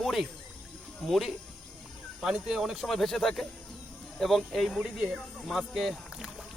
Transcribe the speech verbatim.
মুড়ি মুড়ি পানিতে অনেক সময় ভেসে থাকে এবং এই মুড়ি দিয়ে মাছকে